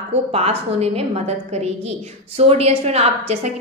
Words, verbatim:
आपको पास होने में मदद करेगी। सो डियर स्टूडेंट, आप जैसा कि